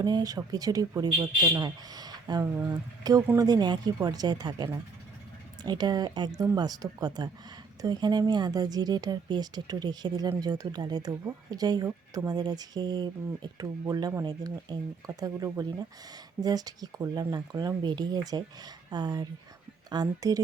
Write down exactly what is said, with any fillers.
জীবনে সব কিছুরই পরিবর্তন হয়, কেউ কোনো দিন একই পর্যায়ে থাকে না, এটা একদম বাস্তব কথা। তো এখানে আমি আদা জিরেটার পেস্ট একটু রেখে দিলাম, যেহেতু ডালে দেবো। যাই হোক, তোমাদের আজকে একটু বললাম, অনেকদিন এই কথাগুলো বলি না, জাস্ট কি করলাম না করলাম বেরিয়ে যায়। আর আনতে